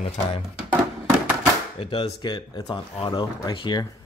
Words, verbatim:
the time. It does get, it's on auto right here.